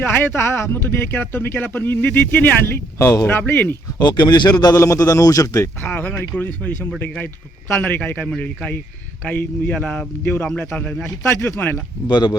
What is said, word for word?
आहे तर मग तुम्ही केला तुम्ही केला पण निधी तिने आणली आपली येणे. ओके, म्हणजे शरद दादाला मतदान होऊ शकते. हा होणार इकडून शंभर टक्के. काही चालणार आहे काय काय मंडळी काही काही याला देवरामला चालणार नाही अशी चालतीलच म्हणायला. बरोबर.